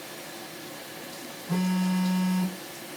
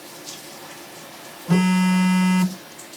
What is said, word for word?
(no speech)